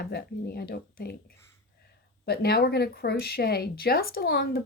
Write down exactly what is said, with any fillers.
that many, I don't think. But now we're going to crochet just along the